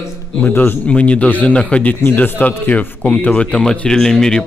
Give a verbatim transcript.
Мы, должны, мы не должны находить недостатки в ком-то в этом материальном мире,